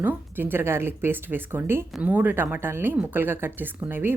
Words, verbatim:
Ginger garlic paste వేసుకోండి. మూడు టమాటాలని ముక్కలుగా కట్ చేసుకున్నవి